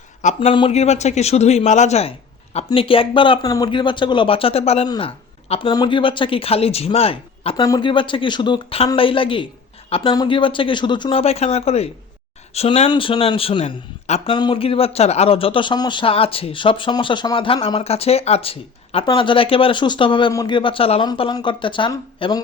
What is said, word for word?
আপনার মুরগির বাচ্চা কি শুধুই মারা যায়? আপনি কি একবারও আপনার মুরগির বাচ্চাগুলো বাঁচাতে পারেন না? আপনার মুরগির বাচ্চা কি খালি ঝিমায়? আপনার মুরগির বাচ্চা কি শুধু ঠান্ডাই লাগে? আপনার মুরগির বাচ্চা কি শুধু চুনা পায়খানা করে? শুনেন শুনেন শুনেন আপনার মুরগির বাচ্চার আরও যত সমস্যা আছে সব সমস্যার সমাধান আমার কাছে আছে। আপনারা যারা একেবারে সুস্থভাবে মুরগির বাচ্চা লালন পালন করতে চান এবং